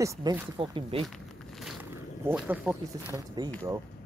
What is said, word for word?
this meant to fucking be? What the fuck is this meant to be, bro?